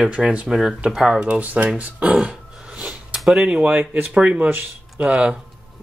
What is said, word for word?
transmitter to power those things. But anyway, it's pretty much uh,